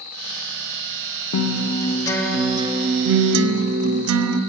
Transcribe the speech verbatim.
(no speech)